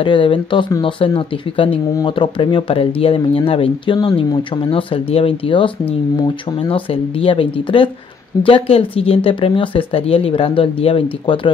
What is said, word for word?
de eventos no se notifica ningún otro premio para el día de mañana veintiuno, ni mucho menos el día veintidós, ni mucho menos el día veintitrés, ya que el siguiente premio se estaría librando el día veinticuatro